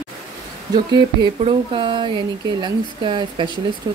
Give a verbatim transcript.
जो कि फेफड़ों का यानी कि लंग्स का स्पेशलिस्ट होता है।